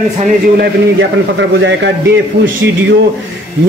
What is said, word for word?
छानेज्यूलाई पनि ज्ञापन पत्र बुझाएका डेफु सिडिओ